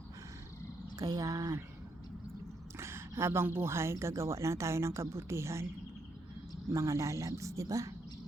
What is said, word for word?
Kaya habang buhay, gagawa lang tayo ng kabutihan, mga lalabs, di ba?